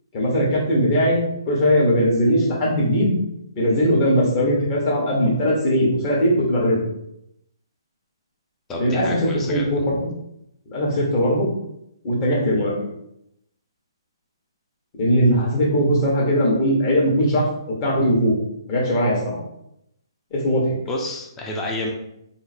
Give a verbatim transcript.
كان مثلًا الكابتن بتاعي كل شوية ما بينزّلنيش تحدّي جديد، بينزّلني قدام بس، الراجل كان بينزّل ألعب قبلي بتلات سنين وسنتين كنت باغلبه. طب دي حاجة للأسف سِبت كويسة الكونغ فو جدًا. برضه، للأسف سِبته برضه واتجهت للملاكمة. لإن ال حسيت الكونغ فو الصراحة كده لمّا أكون عيب لمّا أكون شخص وبتاع كونغ فو، ما جاتش معايا الصراحة، اسمه مضحك. بُص، هي ده أيام